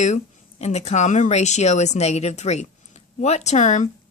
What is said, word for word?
two, and the common ratio is negative three. What term